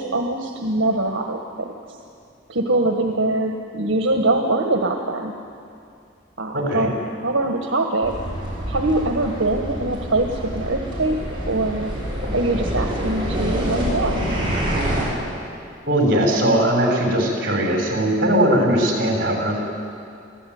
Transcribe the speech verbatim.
almost never have it fixed. People living there usually don't worry about them. Uh, okay. While we're on the topic, have you ever been in a place with an earthquake, or are you just asking to learn more? Well, yes, so I'm actually just curious and kind of want to understand how